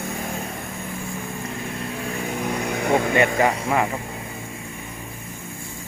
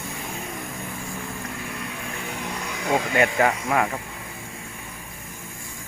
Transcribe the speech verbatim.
โอ้แดดจะมากครับ